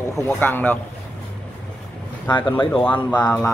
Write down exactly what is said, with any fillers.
cũng không có căng đâu. Hai cân mấy đồ ăn và là